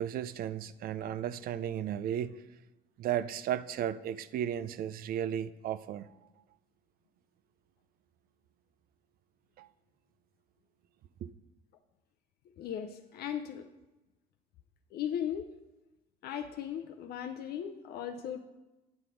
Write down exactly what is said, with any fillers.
persistence, and understanding in a way that structured experiences really offer. Yes, and even I think wandering also